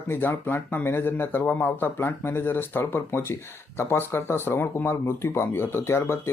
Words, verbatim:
ની જાણ પ્લાન્ટના મેનેજરને કરવામાં આવતા પ્લાન્ટ મેનેજરે સ્થળ પર પહોંચી તપાસ કરતા શ્રવણકુમાર મૃત્યુ પામ્યો હતો। ત્યારબાદ